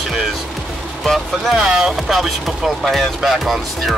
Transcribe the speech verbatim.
is. But for now, I probably should put both my hands back on the steering